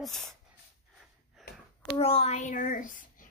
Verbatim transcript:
Riders.